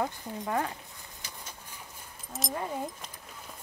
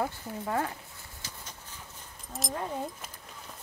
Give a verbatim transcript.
Coming back. Are you ready?